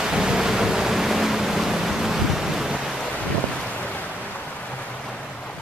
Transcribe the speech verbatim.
(no speech)